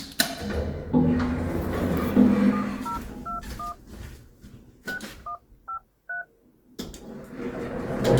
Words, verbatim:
(no speech)